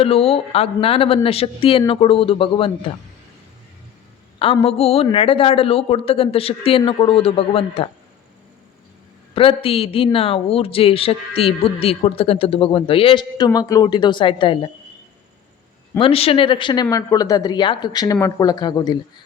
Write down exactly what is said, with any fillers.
ಆ ಜ್ಞಾನವನ್ನು, ಶಕ್ತಿಯನ್ನು ಕೊಡುವುದು ಭಗವಂತ. ಆ ಮಗು ನಡೆದಾಡಲು ಕೊಡ್ತಕ್ಕಂಥ ಶಕ್ತಿಯನ್ನು ಕೊಡುವುದು ಭಗವಂತ. ಪ್ರತಿ ದಿನ ಊರ್ಜೆ, ಶಕ್ತಿ, ಬುದ್ಧಿ ಕೊಡ್ತಕ್ಕಂಥದ್ದು ಭಗವಂತ. ಎಷ್ಟು ಮಕ್ಕಳು ಹುಟ್ಟಿದವು ಸಾಯ್ತಾ ಇಲ್ಲ. ಮನುಷ್ಯನೇ ರಕ್ಷಣೆ ಮಾಡ್ಕೊಳ್ಳೋದಾದ್ರೆ ಯಾಕೆ ರಕ್ಷಣೆ ಮಾಡ್ಕೊಳ್ಳೋಕ್ಕಾಗೋದಿಲ್ಲ?